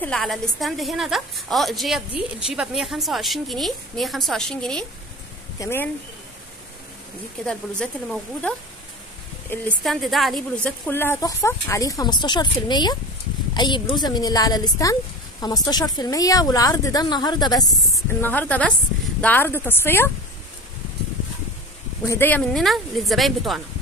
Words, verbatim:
اللي على الستاند هنا ده اه الجيب دي الجيبه ب مية وخمسة وعشرين جنيه، مية وخمسة وعشرين جنيه. كمان دي كده البلوزات اللي موجوده. الستاند ده عليه بلوزات كلها تحفه، عليه خمستاشر في المية، اي بلوزه من اللي على الستاند خمستاشر في المية. والعرض ده النهارده بس، النهارده بس ده عرض تصفيه وهديه مننا للزباين بتوعنا.